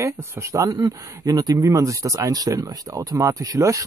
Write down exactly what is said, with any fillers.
Okay, ist verstanden. Je nachdem, wie man sich das einstellen möchte. Automatisch löschen.